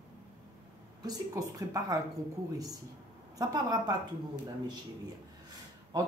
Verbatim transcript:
Possible qu'on se prépare à un concours ici. Ça ne parlera pas à tout le monde, hein, mes chéris. En